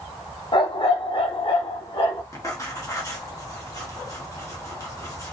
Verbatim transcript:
(no speech)